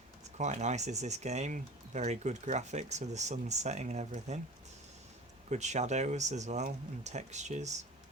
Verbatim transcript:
It's quite nice, is this game. Very good graphics with the sun setting and everything. Good shadows as well and textures.